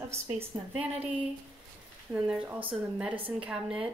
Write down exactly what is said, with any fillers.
of Space in the vanity. And then there's also the medicine cabinet.